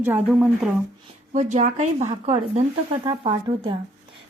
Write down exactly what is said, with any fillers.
जादूमंत्र व ज्या काही भाकड दंतकथा पाठ होत्या